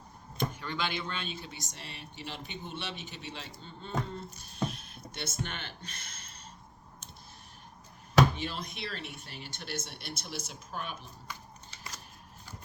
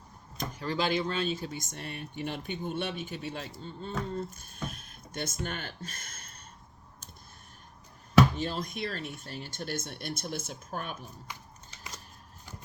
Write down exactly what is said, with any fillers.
Everybody around you could be saying, you know, the people who love you could be like, mm-mm, that's not, you don't hear anything until there's a, until it's a problem.